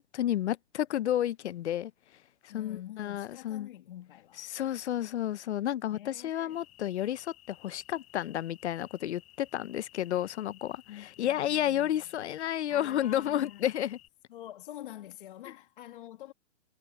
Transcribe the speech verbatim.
当に全く同意見で、そんうん、もう仕な、そん、方ない、今回は。そうそうそうそう、なんか私はもっえと寄り添って欲しかったんだみたいなこと言ってたんですけど、その子は。ー、うんいやいや、寄うんうん。り添えないよと思っああ、て。そう、そうなんですよ。まあ、あの、お友